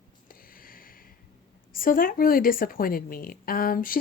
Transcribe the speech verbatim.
So that really disappointed me. Um, she